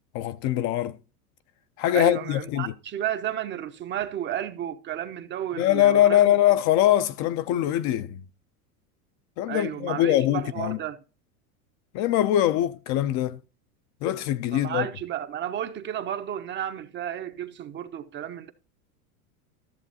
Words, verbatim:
او خطين بالعرض، حاجه ايوه، هاديه ما كده. عادش بقى زمن الرسومات وقلب والكلام من ده لا لا لا لا لا والورق. لا خلاص الكلام ده كله هدي. الكلام ده من ايوه، ما ابويا عادش بقى وابوك يا الحوار عم. ده. ايام ابويا وابوك الكلام ده. دلوقتي في ما الجديد ما أهو. عادش بقى، ما انا قلت كده برضو ان انا اعمل فيها ايه، جبسن بورد والكلام من ده.